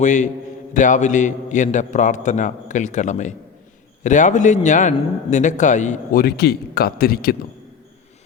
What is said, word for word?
യഹോവേ, രാവിലെ എൻ്റെ പ്രാർത്ഥന കേൾക്കണമേ. രാവിലെ ഞാൻ നിനക്കായി ഒരുക്കി കാത്തിരിക്കുന്നു.